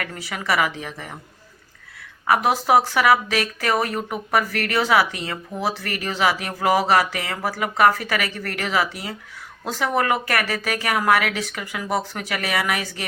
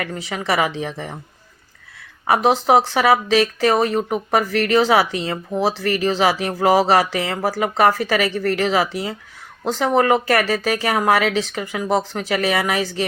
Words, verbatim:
Admission करा दिया गया। अब दोस्तों अक्सर आप देखते हो यूट्यूब पर वीडियोस आती हैं, बहुत वीडियोस आती हैं, व्लॉग आते हैं, मतलब काफ़ी तरह की वीडियोस आती हैं। उसमें वो लोग कह देते हैं कि हमारे डिस्क्रिप्शन बॉक्स में चले आना, इस गेम